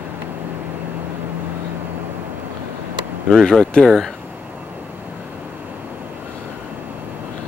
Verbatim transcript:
There he is right there.